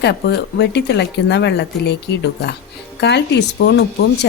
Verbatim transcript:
Cup വെട്ടിത്തിളയ്ക്കുന്ന വെള്ളത്തിലേക്ക് ഇടുക. കാൽ ടീസ്പൂൺ ഉപ്പും